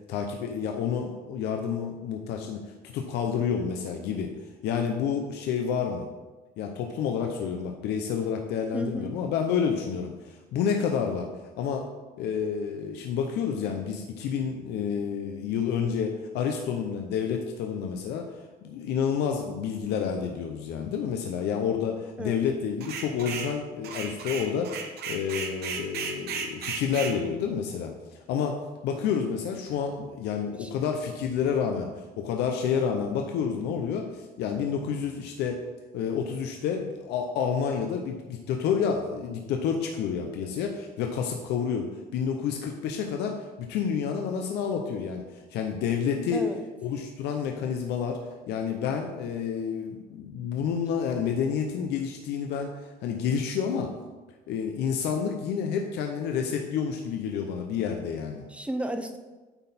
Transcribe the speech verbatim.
takip ya onu yardım muhtaçlığını tutup kaldırıyor mu mesela gibi. Yani bu şey var mı? Yani toplum olarak söylüyorum bak, bireysel olarak değerlendirmiyorum ama ben böyle düşünüyorum. Bu ne kadar var? Ama e, şimdi bakıyoruz yani biz iki bin e, yıl önce Aristo'nun devlet kitabında mesela inanılmaz bilgiler elde ediyoruz yani, değil mi mesela? Yani orada evet. devletle ilgili çok orijinal Aristo orada e, fikirler veriyor, değil mi mesela? Ama bakıyoruz mesela şu an yani o kadar fikirlere rağmen, o kadar şeye rağmen bakıyoruz ne oluyor? Yani bin dokuz yüz otuz üçte Almanya'da bir diktatör ya diktatör çıkıyor ya piyasaya ve kasıp kavuruyor. bin dokuz yüz kırk beşe kadar bütün dünyanın anasını ağlatıyor yani. Yani devleti evet. oluşturan mekanizmalar, yani ben e, bununla yani medeniyetin geliştiğini ben hani gelişiyor ama e, insanlık yine hep kendini resetliyormuş gibi geliyor bana bir yerde yani. Şimdi Aristoteles